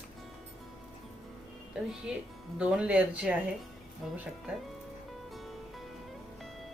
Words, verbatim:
तर ही दोन लेअरची आहे, बघू शकता.